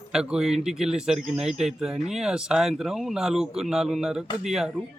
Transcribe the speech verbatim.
నాకు ఇంటికి వెళ్ళేసరికి నైట్ అవుతుందని సాయంత్రం నాలుగు నాలుగున్నరకు దిగారు.